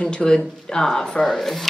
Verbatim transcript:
to a, uh, for